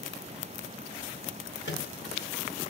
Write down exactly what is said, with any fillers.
(no speech)